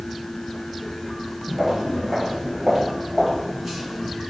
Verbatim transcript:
(no speech)